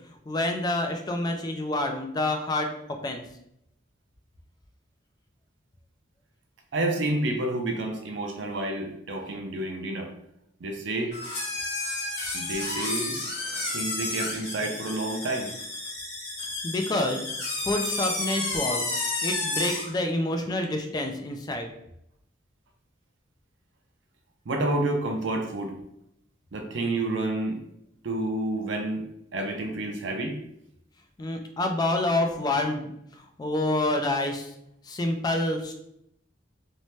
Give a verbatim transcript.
When the stomach is warm, the heart opens. I have seen people who becomes emotional while talking during dinner. They say they say things they kept inside for a long time. Because food softens walls, it breaks the emotional distance inside. What about your comfort food? The thing you run to when everything feels heavy? Mm, a bowl of warm oh, rice, simple